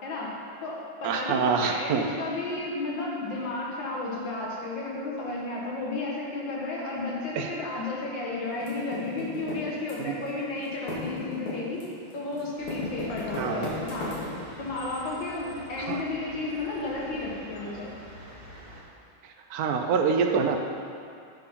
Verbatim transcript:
है ना? तो पता नहीं उसका भी मतलब दिमाग खराब हो चुका है आजकल के, मेरे को तो समझ नहीं आता वो भी ऐसा क्यों कर रहे हैं, और बच्चे तो फिर आज जैसे क्या ही है, मैं नहीं करती थी, क्यूरियस ही होता है, कोई भी नई चमकती चीज देखेगी तो वो उसके पीछे ही पड़ जाते हैं। हाँ हाँ, तो माँ बापों के एंड हाँ से भी ये चीज मतलब गलत ही लगती है मुझे। हाँ, और ये तो है ना,